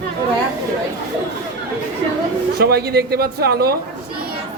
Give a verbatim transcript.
সবাই কি দেখতে পাচ্ছ আলো?